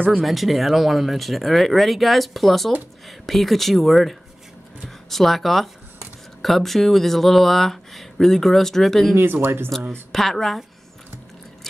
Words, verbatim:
Never mention it. I don't want to mention it. Alright, ready guys? Plusle. Pikachu word. Slackoth. Cubchoo with his little, uh, really gross dripping. He needs to wipe his nose. Patrat.